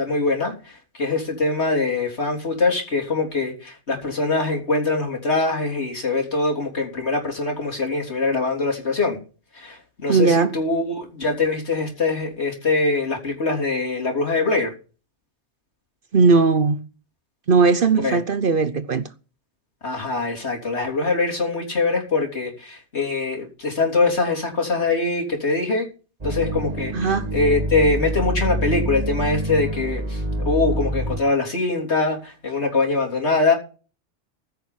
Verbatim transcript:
muy buena, que es este tema de fan footage, que es como que las personas encuentran los metrajes y se ve todo como que en primera persona, como si alguien estuviera grabando la situación. No sé si Ya. tú ya te viste este, este, las películas de La Bruja de Blair. No, no, esas me Bueno, faltan de ver, te cuento. ajá, exacto. Las de Bruja de Blair son muy chéveres porque eh, están todas esas, esas cosas de ahí que te dije. Entonces, como que Ajá. eh, te mete mucho en la película el tema este de que, uh, como que encontraron la cinta en una cabaña abandonada.